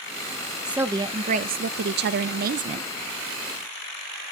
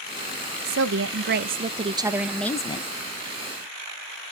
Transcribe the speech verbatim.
Sylvia and Grace looked at each other in amazement.